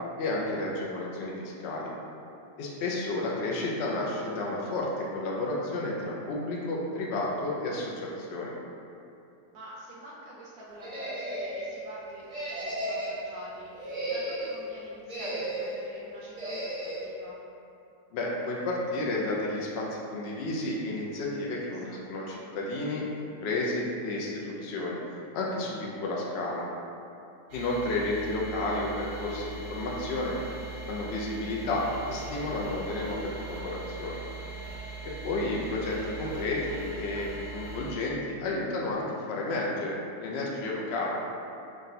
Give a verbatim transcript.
e anche le agevolazioni fiscali. E spesso la crescita nasce da una forte collaborazione tra pubblico, privato e associazioni. Ma se manca questa collaborazione e si parte che tutti sono svantaggiati, da dove conviene iniziare per prendere una città più attrattiva? Beh, puoi partire da degli spazi condivisi e iniziative che uniscono Esatto. cittadini, imprese e istituzioni, anche su piccola scala. Inoltre, eventi locali o percorsi di formazione danno visibilità e stimolano delle nuove collaborazioni. E poi progetti concreti e coinvolgenti aiutano anche a far emergere le energie locali.